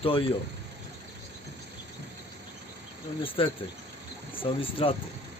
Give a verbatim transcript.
To i o. No niestety, są i straty.